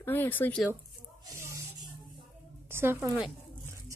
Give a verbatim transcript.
Oh yeah, sleep still. Stuff from like